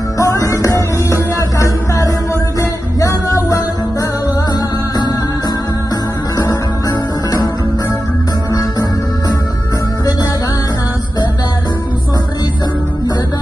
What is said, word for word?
Hoy quería cantar porque ya no aguantaba. Tenía ganas de ver tu sonrisa y de ver